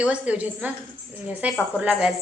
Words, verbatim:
व्यवस्थित मग स्वयंपाक करू लागायला.